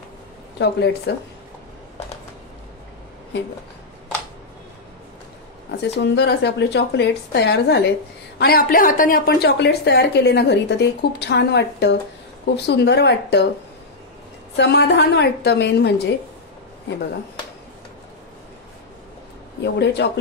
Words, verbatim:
चॉकलेटचं हे बघा, असे सुंदर असे आपले चॉकलेट्स तयार झालेत. आणि आपल्या हाताने आपण चॉकलेट्स तयार केले ना घरी तर ते खूप छान वाटतं, खूप सुंदर वाटतं, समाधान वाटतं मेन म्हणजे. हे बघा एवढे चॉकलेट